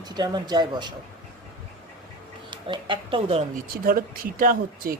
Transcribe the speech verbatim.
থিটার মান যাই বসাও। আমি একটা উদাহরণ দিচ্ছি, ধরো থিটা হচ্ছে